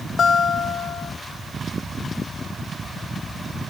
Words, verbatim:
(no speech)